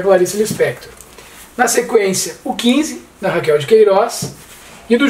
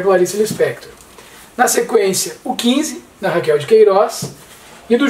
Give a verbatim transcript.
Clarice Lispector. Na sequência, o quinze, da Raquel de Queiroz. E do